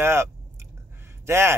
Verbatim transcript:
up. Dad.